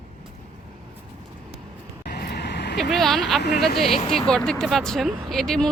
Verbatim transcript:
everyone, আপনারা যে একটি গড় দেখতে পাচ্ছেন, এটি